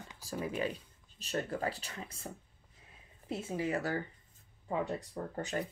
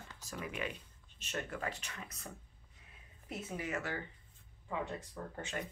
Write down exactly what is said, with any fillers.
So maybe I should go back to trying some piecing together projects for crochet.